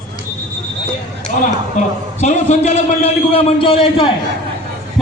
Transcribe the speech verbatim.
सर्व संचालक मंडळांनी खूप मंचावर यायचं आहे.